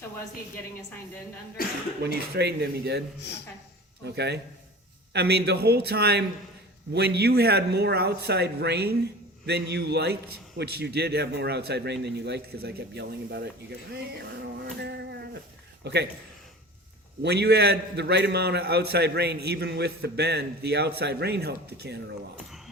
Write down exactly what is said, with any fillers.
So was he getting assigned in under him? When you straightened him, he did. Okay. Okay? I mean, the whole time, when you had more outside rain than you liked, which you did have more outside rain than you liked because I kept yelling about it. You go, okay. When you had the right amount of outside rain, even with the bend, the outside rain helped the canner a lot.